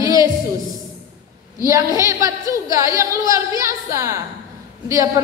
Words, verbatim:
Yesus yang hebat juga, yang luar biasa. Dia